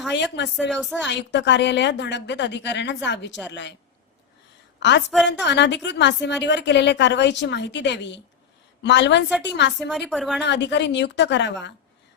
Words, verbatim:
सहाय्यक मत्स्य व्यवसाय आयुक्त कार्यालयात धडक देत अधिकाऱ्यांना जाब विचारलाय। आजपर्यंत अनधिकृत मासेमारीवर केलेल्या कारवाईची माहिती द्यावी, मालवणसाठी मासेमारी परवाना अधिकारी नियुक्त करावा,